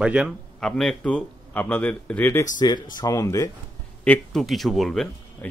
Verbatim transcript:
ভাইজান আপনি একটু আপনাদের রেডেক্সের সম্বন্ধে একটু কিছু বলবেন।